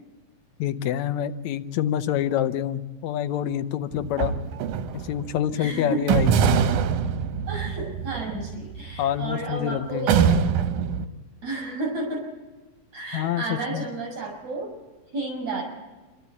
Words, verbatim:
ये क्या है, मैं एक चम्मच राई डाल दिया हूँ। ओ माय गॉड, ये तो मतलब बड़ा ऐसे उछल उछल के आ रही है राई। हाँ जी। और ऑलमोस्ट मुझे अब लग आपको गई। हाँ सच आधा में। चम्मच आपको हींग डालना है।